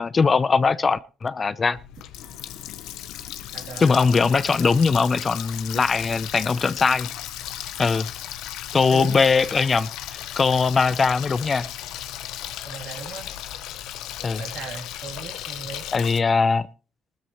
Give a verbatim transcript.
À, chúc mừng ông ông đã chọn à, ra chúc mừng ông vì ông đã chọn đúng nhưng mà ông lại chọn lại thành ông chọn sai. Ừ. Câu B ơi nhầm, câu Maza mới đúng nha. Ừ. Tại vì à,